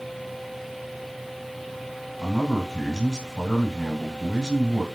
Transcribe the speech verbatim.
On other occasions, the firemen handled blazing wood